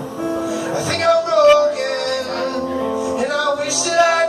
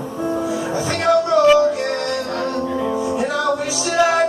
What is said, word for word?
I think I'm broken, and I wish that I